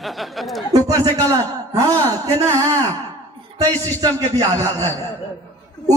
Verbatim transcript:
ऊपर से कहला हाँ केना है तई सिस्टम के बियाह भेल रहे।